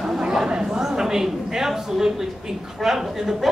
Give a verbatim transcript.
I mean, absolutely incredible. In the book